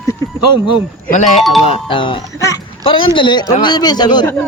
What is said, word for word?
Home, home. Mali. Tama, tama. Parang ang dali. Huwag niyo sabihin sagot.